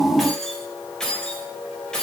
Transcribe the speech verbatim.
(no speech)